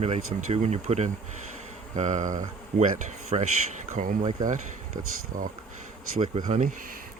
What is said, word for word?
Stimulates them too when you put in uh, wet, fresh comb like that. That's all slick with honey.